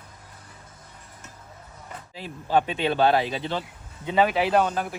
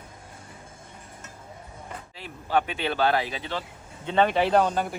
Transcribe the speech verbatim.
ਨਹੀਂ ਆਪੇ ਤੇਲ ਬਾਹਰ ਆਏਗਾ। ਜਦੋਂ ਜਿੰਨਾ ਵੀ ਚਾਹੀਦਾ ਉਹਨਾਂ ਕੁ